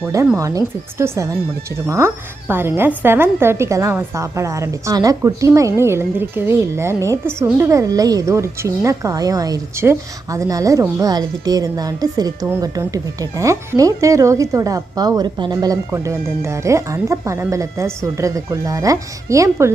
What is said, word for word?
கூட morning six to seven முடிச்சிடுவான். பாருங்கள், seven தேர்ட்டிக்கெல்லாம் அவன் சாப்பிட ஆரம்பிச்சு. ஆனால் குட்டிமா இன்னும் எழுந்திருக்கவே இல்லை. நேற்று சுண்டு விரலில் ஏதோ ஒரு சின்ன காயம் ஆயிடுச்சு, அதனால ரொம்ப அழுதுகிட்டே இருந்தான்ட்டு சரி தூங்கட்டும்ட்டு விட்டுட்டேன். நேற்று ரோஹித்தோட அப்பா ஒரு பனம்பழம் கொண்டு வந்திருந்தாரு. அந்த பனம்பழத்தை சுடுறதுக்குள்ளார என் புள்ள